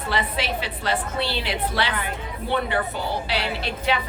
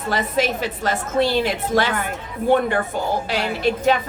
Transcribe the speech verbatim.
It's less safe, it's less clean, it's less right. wonderful, and it definitely